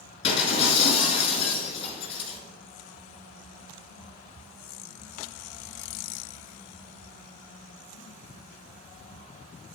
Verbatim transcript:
(no speech)